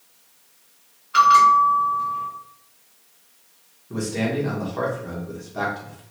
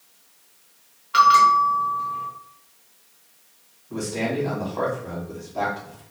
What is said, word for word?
He was standing on the hearthrug with his back to the